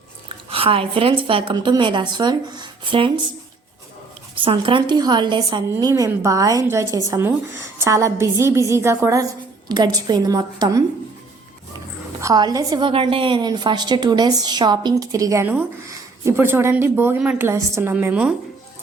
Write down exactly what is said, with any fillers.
Hi friends, welcome to Medhas world. Friends, Sankranti holidays అన్నీ మేము బాగా ఎంజాయ్ చేసాము. చాలా బిజీ బిజీగా కూడా గడిచిపోయింది మొత్తం. హాలిడేస్ ఇవ్వకంటే నేను ఫస్ట్ టూ డేస్ షాపింగ్కి తిరిగాను. ఇప్పుడు చూడండి, భోగి మంటలు వేస్తున్నాం మేము.